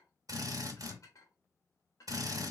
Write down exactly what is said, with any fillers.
(no speech)